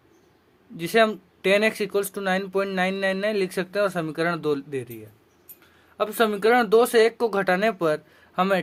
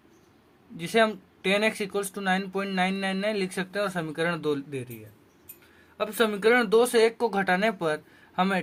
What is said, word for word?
जिसे हम ten x equals to nine point nine nine nine लिख सकते हैं और समीकरण दो दे रही है। अब समीकरण दो से एक को घटाने पर हमें